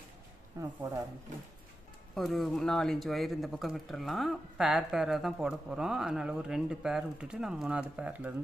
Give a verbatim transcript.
போட ஆரம்பிக்கலாம். ஒரு நாலு இன்ச்சு ஒயர் இந்த பக்கம் விட்டுறலாம். பேர் பேராக தான் போட போகிறோம். அதனால் ஒரு ரெண்டு பேர் விட்டுட்டு நம்ம மூணாவது பேர்லேருந்து